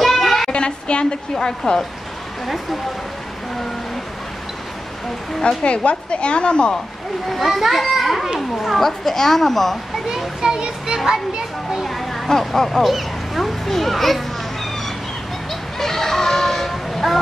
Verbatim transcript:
We're gonna scan the Q R code. Okay, what's the animal? What's the animal? What's the animal? I think so you sit on this way. Oh, oh, oh. I don't see it.